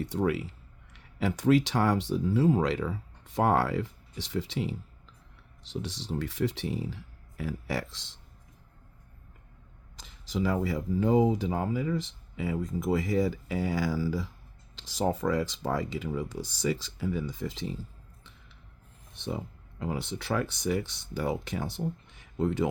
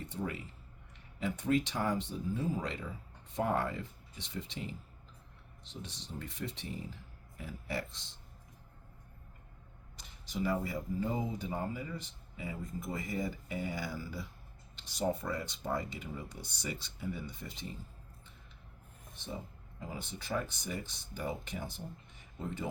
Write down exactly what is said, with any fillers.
three. And three times the numerator, five, is fifteen. So this is going to be fifteen and x. So now we have no denominators, and we can go ahead and solve for x by getting rid of the six and then the fifteen. So I'm going to subtract six, that'll cancel. What we do